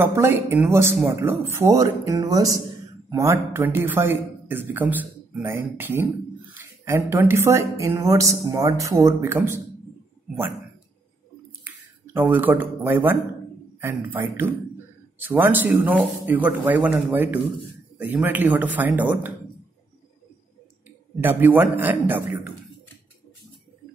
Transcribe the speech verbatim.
apply inverse mod lo four inverse mod twenty-five is becomes nineteen and twenty-five inverse mod four becomes one. Now we got y one and y two. So once you know you got y one and y two, immediately you have to find out w one and w two.